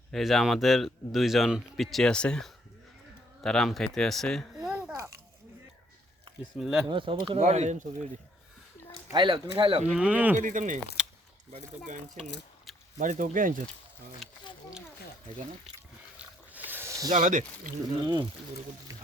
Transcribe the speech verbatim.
এই যে আমাদের দুইজন পিচ্চি আছে, তারা আম খাইতে আছে। বিসমিল্লাহ। খাইলাও তুমি খাইলাও কে দিতাম নি বাড়ি তো আনছেন না বাড়ি তো কে আনছেন হ্যাঁ এই জানা জ্বালা দে